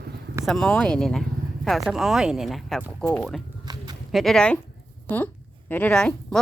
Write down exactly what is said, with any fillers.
ซ้ำอ้อยนี่นะข้าวซ้ำอ้อยนี่นะข้าวโกโก้นะเฮ็ดได้ไดหึเฮ็ดได้ได